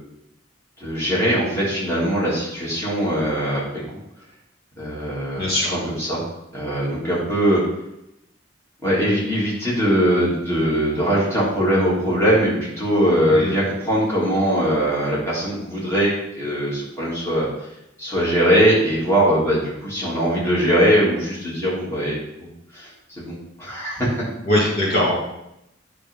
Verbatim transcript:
de gérer en fait finalement la situation euh, après coup. Euh, Bien sûr. Comme ça. Euh, donc un peu ouais, évi éviter de, de, de rajouter un problème au problème et plutôt euh, mmh. bien comprendre comment euh, la personne voudrait que ce problème soit, soit géré et voir euh, bah, du coup si on a envie de le gérer ou juste dire bon bah c'est bon. Oui, d'accord.